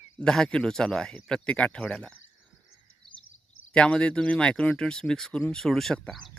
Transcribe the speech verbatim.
दहा किलो चालू आहे प्रत्येक आठवड्याला. त्यामध्ये तुम्ही मायक्रोन्यूट्रिएंट्स मिक्स करून सोडू शकता.